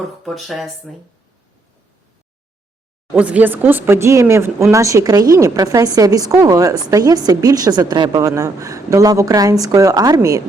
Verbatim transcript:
почесний. У зв'язку з подіями у нашій країні професія військового стає все більше затребуваною. До лав української армії